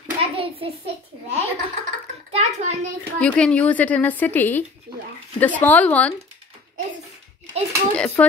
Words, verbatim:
That is a city, right? That one is called... You can use it in a city. Yeah. The yeah. small one is, is called...